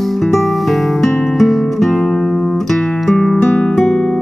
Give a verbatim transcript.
(no speech)